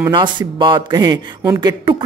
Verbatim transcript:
मुनासिब बात कहें, उनके टुकड़े